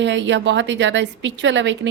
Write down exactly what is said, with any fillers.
है, यह बहुत ही ज़्यादा स्पिरिचुअल अवेकनिंग